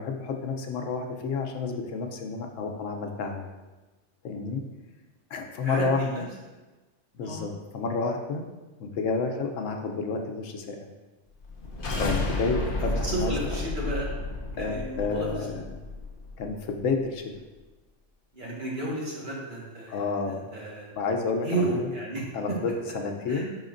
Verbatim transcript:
باحب أحط نفسي مرّة واحدة فيها عشان أثبت لنفسي إن أنا أهو أنا عملتها، فاهمني؟ فمرّة تهدّد واحدة نفسك. آه. بالضبط، فمرّة واحدة قُمت جاي داخل أنا هاخد دلوقتي دُش ساقع، فقُمت جاي فاتح في الصيف والّا في مثلًا الشتا بقى؟ يعني الموضوع ده في الصيف. آآ كان في بداية الشتا. يعني كان الجو لسه برد، ده أنت ده أنت آه، وعايز أقول لك على hero حاجة، يعني. أنا فضلت سنتين